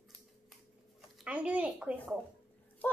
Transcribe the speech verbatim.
I'm doing it quicker.